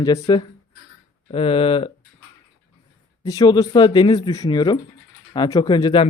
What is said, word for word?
Öncesi e, dişi olursa Deniz düşünüyorum. Yani çok önceden